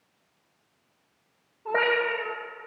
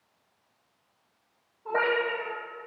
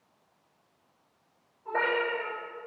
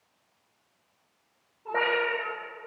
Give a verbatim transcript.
(no speech)